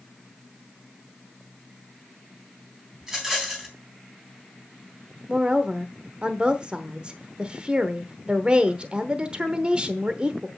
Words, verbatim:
Moreover, on both sides, the fury, the rage, and the determination were equal.